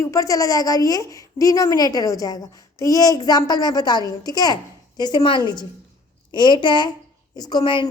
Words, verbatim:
ऊपर चला जाएगा और ये डिनोमिनेटर हो जाएगा। तो ये एग्जाम्पल मैं बता रही हूँ, ठीक है। जैसे मान लीजिए एट है, इसको मैं